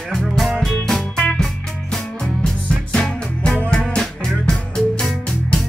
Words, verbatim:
Everyone.